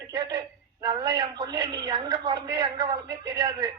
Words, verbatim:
கேட்டு நல்லா என் பிள்ளைய நீ எங்க பிறந்தே எங்க வளர்ந்தே தெரியாது.